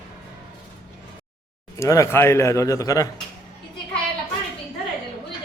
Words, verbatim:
અરે ખાઈ લે જોજે તો ખરા.